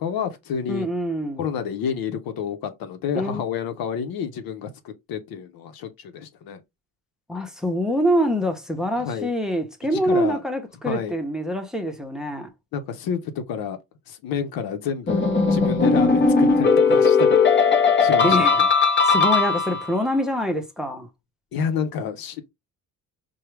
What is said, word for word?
かは普通うんにコロうん。ナで家にいることが多かったので、うん。母親の代わりに自分が作ってっていうのはしょっちゅうでしたね。あ、そうなんだ。素晴らしはい。い。漬一から、物をなかなか作るっはい。て珍しいですよね。なんかスープとから、す麺から全部自分でラーメン作ったりとかしたりしましたえ、ね。すごい。なんかそれプロ並みじゃないですか。いや、なんかし、